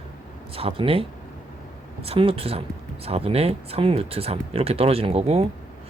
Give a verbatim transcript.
사분의 삼 루트 삼, 사분의 삼 루트 삼 이렇게 떨어지는 거고,